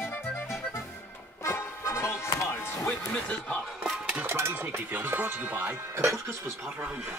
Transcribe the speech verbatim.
Bolt Smarts with Missus Potter. This driving safety film is brought to you by Kapushka's Fuss Potter Roundback.